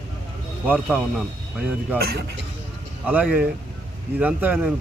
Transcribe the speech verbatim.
కోరుతా ఉన్నాను పై అధికారులు. అలాగే ఇదంతా నేను